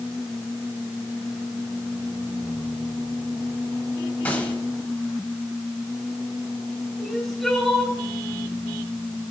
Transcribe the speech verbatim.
(no speech)